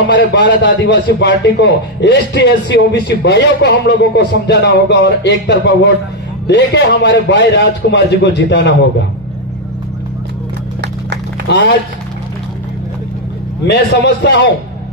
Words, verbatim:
हमारे भारत आदिवासी पार्टी को S T S C OBC भाइयों को हम लोगों को समझाना होगा और एक तरफा वोट देके हमारे भाई राजकुमार जी को जिताना होगा। आज मैं समझता हूं